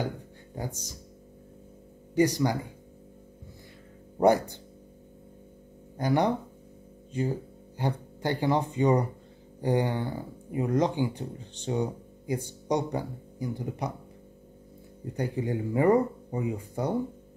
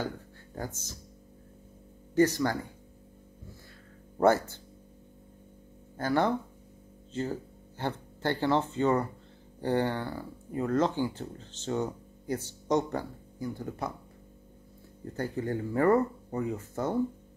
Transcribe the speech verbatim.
That's this many, right? And now you have taken off your uh, your locking tool, so it's open into the pump. You take your little mirror or your phone